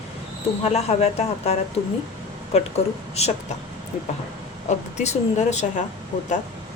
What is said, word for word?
तुम्हाला हव्या त्या आकारात तुम्ही कट करू शकता. हे पहा, अगदी सुंदर अशा ह्या होतात.